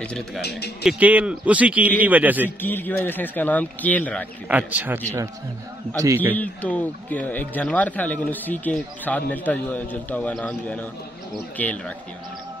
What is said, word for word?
हिजरत कर रहे हैं। ये केल उसी कील की वजह से कील की वजह से इसका नाम केल रख दिया। अच्छा अच्छा अच्छा ठीक है। कील तो एक जानवर था लेकिन उसी के साथ मिलता जुलता हुआ नाम जो है ना वो केल रख दिया।